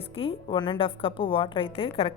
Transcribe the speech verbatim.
కి one and half cup water అయితే correct